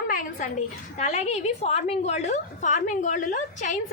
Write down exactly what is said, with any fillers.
Bangles అండి. అలాగే ఇవి ఫార్మింగ్ గోల్డ్, ఫార్మింగ్ గోల్డ్లో చైన్స్